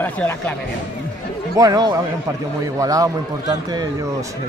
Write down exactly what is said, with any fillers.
¿Cuál ha sido la clave? Bueno, a ver, un partido muy igualado, muy importante. Ellos